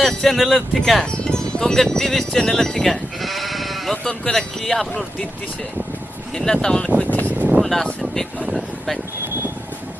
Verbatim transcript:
চ্যানেলের থেকে তোমাদের টিভি চ্যানেলের থেকে নতুন করে কি আপলোড দিতেছে এটা তো আমার কইতেছে কোনটা আছে দেখবো আমরা।